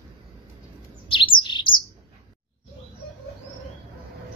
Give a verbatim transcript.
(no speech)